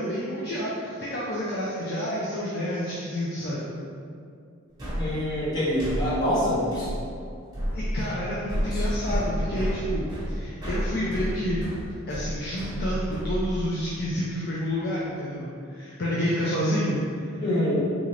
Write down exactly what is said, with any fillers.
bem mundial. Tem aquela coisa clássica de, ah, eles são os nerds esquisitos, sabe? Hum, entendi. Ah, nossa, moço. E, cara, era muito engraçado, porque, tipo, eu fui meio que, assim, juntando todos os esquisitos no mesmo lugar, entendeu? Pra ninguém ficar sozinho. Hum.